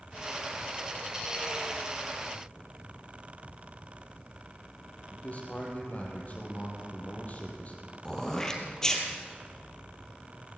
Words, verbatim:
It is hardly a matter so long as the lower surface is clean.